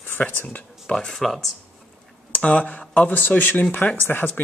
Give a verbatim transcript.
threatened by floods. Uh, other social impacts, there has been